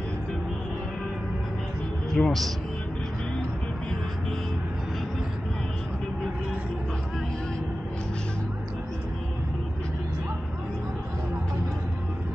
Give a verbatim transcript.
Frumos.